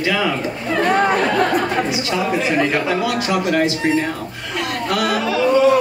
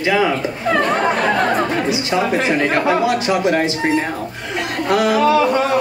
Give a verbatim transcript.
Dumb. This chocolate's gonna do. I want chocolate ice cream now. Um,